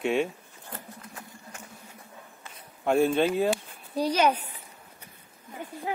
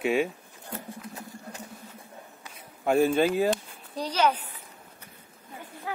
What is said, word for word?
Okay. Are you enjoying here? Yes.